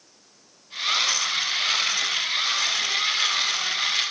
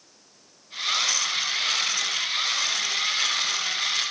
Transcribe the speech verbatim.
(no speech)